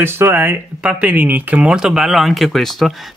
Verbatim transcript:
Questo è Paperinik, molto bello anche questo,